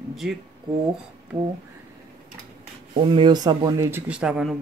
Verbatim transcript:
de corpo. O meu sabonete que estava no